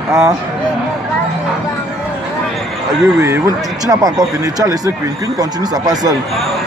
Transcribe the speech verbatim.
Ah. Oui, oui, tu n'as pas encore fini. Tu as laissé Queen. Queen continue, ça passe seul.